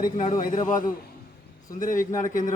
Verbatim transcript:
తారీఖు నాడు హైదరాబాదు సుందర విజ్ఞాన కేంద్రం